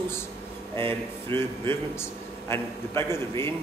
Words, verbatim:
um, through movements, and the bigger the range